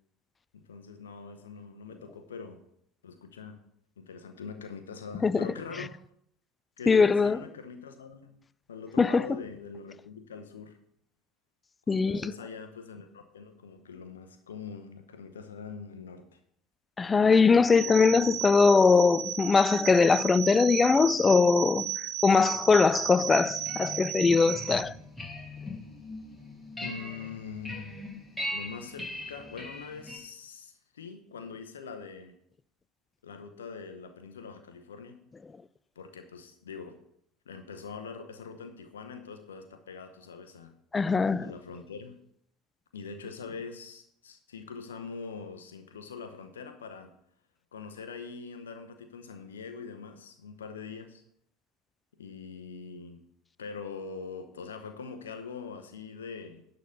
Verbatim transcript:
Entonces, no, eso no, no me tocó, pero lo escucha interesante una carnita asada. Pero qué raro Sí, que, que sea ¿verdad? una carnita asada al otro lado de, de la República al sur. Sí. Es allá, pues, en el norte, ¿no? Como que lo más común, la carnita asada en el norte. Ajá, y no sé, ¿también has estado más cerca de la frontera, digamos, o, o más por las costas has preferido estar? Mm, lo más cerca, bueno, una vez sí, cuando hice la de la ruta de la península de Baja California, porque pues digo, empezó a la- esa ruta en Tijuana, entonces pues está pegada, tú sabes, a, a Ajá. la frontera. Y de hecho esa vez sí cruzamos incluso la frontera para conocer ahí, andar un ratito en San Diego y demás, un par de días. Y... Pero, o sea, fue como que algo así de